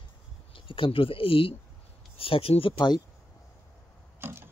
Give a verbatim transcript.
It comes with eight sections of pipe.